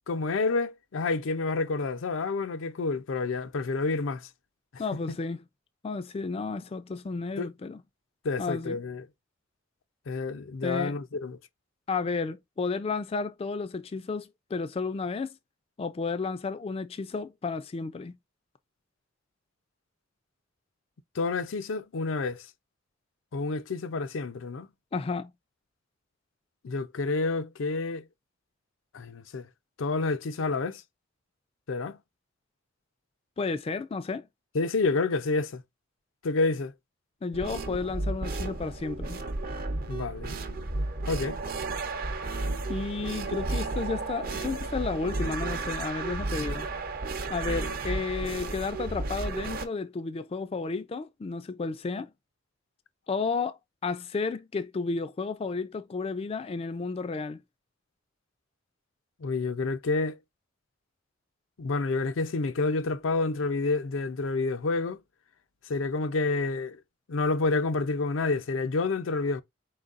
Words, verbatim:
como héroe, ay, ¿quién me va a recordar? ¿Sabes? Ah, bueno, qué cool, pero ya prefiero vivir más. No, pues sí. Ah, sí, no, esos otros son negros, pero. Ah, Exacto, sí. eh, eh, ya Eh, no sirve mucho. a ver, ¿poder lanzar todos los hechizos, pero solo una vez? ¿O poder lanzar un hechizo para siempre? Todos los hechizos una vez, o un hechizo para siempre, ¿no? Ajá. Yo creo que, ay, no sé, todos los hechizos a la vez, ¿será? Puede ser, no sé. Sí, sí, yo creo que sí, esa. ¿Tú qué dices? Yo poder lanzar un hechizo para siempre. Vale, ok. Y creo que esta ya está. Creo que esta es la última, no lo sé. A ver, déjate digo. A ver, eh, quedarte atrapado dentro de tu videojuego favorito, no sé cuál sea. O hacer que tu videojuego favorito cobre vida en el mundo real. Uy, yo creo que, bueno, yo creo que si me quedo yo atrapado dentro del vide- dentro del videojuego, sería como que no lo podría compartir con nadie, sería yo dentro del videojuego.